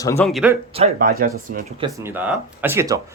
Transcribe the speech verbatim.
전성기를 잘 맞이하셨으면 좋겠습니다. 아시겠죠?